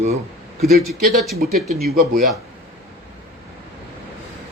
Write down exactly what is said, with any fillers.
그들이 깨닫지 못했던 이유가 뭐야?